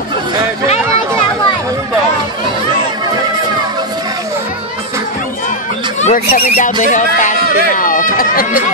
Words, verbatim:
I like that one. We're coming down the hill fast now.